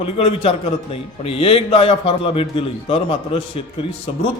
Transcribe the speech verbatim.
पलीकडे विचार करत नाही. पण एकदा या फार्मला भेट दिली तर मात्र शेतकरी समृद्ध